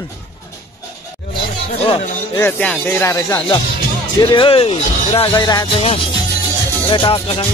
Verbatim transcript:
ए त्यहाँ देखिरहेको रहेछ ल गइरहेको छ यहाँ टक्कसँग